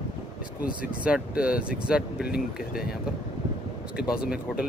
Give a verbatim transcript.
इसको जिगज़ैग जिगज़ैग बिल्डिंग कहते हैं यहाँ पर। उसके बाजू में एक होटल